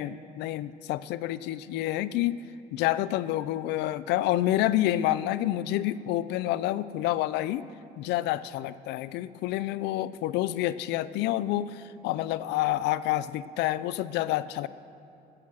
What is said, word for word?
नहीं, सबसे बड़ी चीज़ ये है कि ज़्यादातर लोगों अ, का और मेरा भी यही मानना है कि मुझे भी ओपन वाला, वो खुला वाला ही ज़्यादा अच्छा लगता है, क्योंकि खुले में वो फ़ोटोज़ भी अच्छी आती हैं और वो अ, मतलब आ आकाश दिखता है, वो सब ज़्यादा अच्छा लगता है।